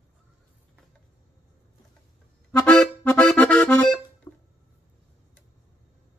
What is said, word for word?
(no speech)